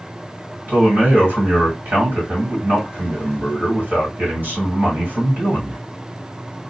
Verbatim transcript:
Tolomeo, from your account of him, would not commit a murder without getting some money from doing it.